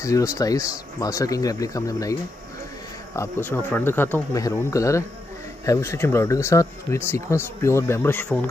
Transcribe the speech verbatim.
Zero सताईस master king replica हमने बनाई है। आपको उसमें फ्रंट दिखाता हूँ, मेहरून कलर है, हैवी स्टिच एम्ब्रॉयडरी के साथ with sequence, pure bamboo chiffon